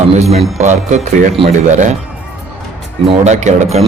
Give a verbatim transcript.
Amusement park create ಮಾಡಿದ್ದಾರೆ. ನೋಡಕ್ಕೆ ಎರಡು ಕಣ್ಣು